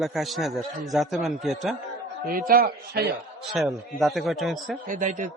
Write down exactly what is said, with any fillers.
লাখ আশি হাজার। জাতে মান কি এটা? এটা শায়াল। শায়াল। দাঁতে কয়টা হয়েছে? এই দাঁতে